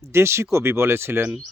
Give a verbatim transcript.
দেশি কবি বলেছিলেন।